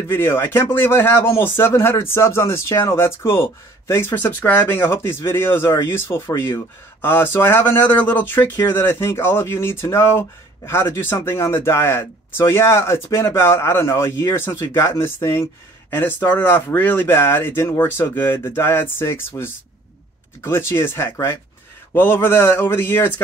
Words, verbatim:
video. I can't believe I have almost seven hundred subs on this channel. That's cool. Thanks for subscribing. I hope these videos are useful for you. Uh, so I have another little trick here that I think all of you need to know, how to do something on the diet. So yeah, it's been about, I don't know, a year since we've gotten this thing, and it started off really bad. It didn't work so good. The Diad six was glitchy as heck, right? Well, over the over the year, it's got